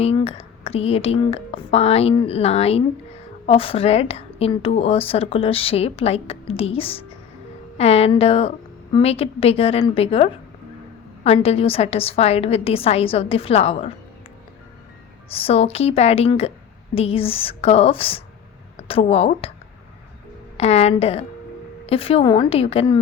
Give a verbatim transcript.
creating a fine line of red into a circular shape like these, and uh, make it bigger and bigger until you're satisfied with the size of the flower. So keep adding these curves throughout, and uh, if you want you can